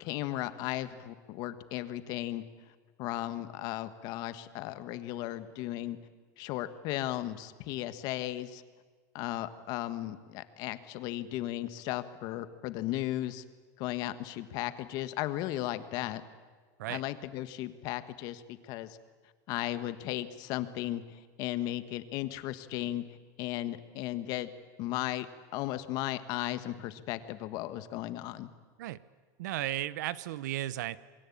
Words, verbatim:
Camera, I've w worked everything from, oh gosh, uh, regular doing short films, PSAs, uh, um, a actually doing stuff for for the news, going out and shoot packages, I really like that. I Right. like to go shoot packages because I would take something and make it interesting and and get my almost my eyes and perspective of what was going on. Right. No, it absolutely is, I